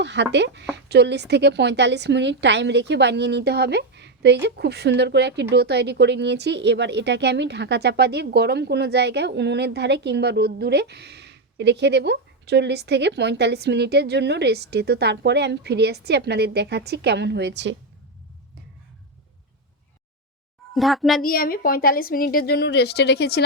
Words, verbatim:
হাতে চল্লিশ থেকে পঁয়তাল্লিশ মিনিট টাইম রেখে বানিয়ে নিতে হবে। তো এই যে খুব সুন্দর করে একটি ডো তৈরি করে নিয়েছি। এবার এটাকে আমি ঢাকা চাপা দিয়ে গরম কোনো জায়গায় উনুনের ধারে কিংবা রোদ্দুরে রেখে দেব চল্লিশ থেকে পঁয়তাল্লিশ মিনিটের জন্য রেস্টে। তো তারপরে আমি ফিরে আসছি, আপনাদের দেখাচ্ছি কেমন হয়েছে। ঢাকনা দিয়ে আমি পঁয়তাল্লিশ মিনিটের জন্য রেস্টে রেখেছিলাম।